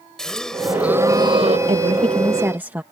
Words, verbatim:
I'm not becoming satisfied.